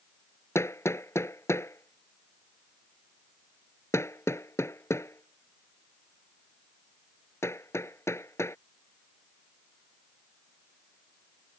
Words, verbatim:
(no speech)